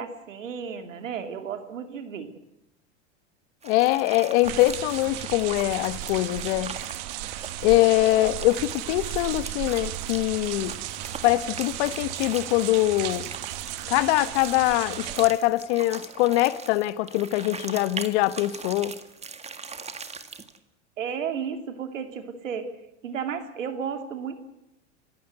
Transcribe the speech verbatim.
a cena, né? Eu gosto muito de ver. É, é, é impressionante como é as coisas, é. é. Eu fico pensando assim, né, que parece que tudo faz sentido quando cada, cada história, cada cena se conecta, né, com aquilo que a gente já viu, já pensou. É isso, porque, tipo, você... Ainda mais, eu gosto muito